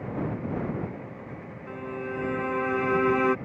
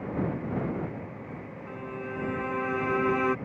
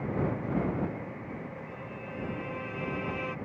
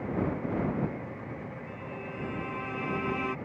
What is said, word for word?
(no speech)